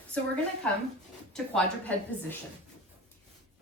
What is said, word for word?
So we're gonna come to quadruped position.